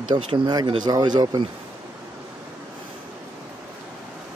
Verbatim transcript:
Dumpster magnet is always open.